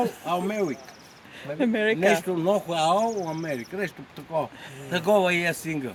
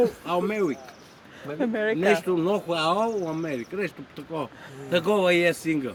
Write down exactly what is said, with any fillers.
America. America. Nešto mnogo ao u Ameriku, nešto tako. Такова je single.